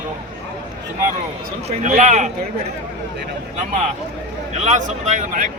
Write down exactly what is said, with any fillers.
ಸುಮಾರು ಎಲ್ಲ ನಮ್ಮ ಎಲ್ಲ ಸಮುದಾಯದ ನಾಯಕರು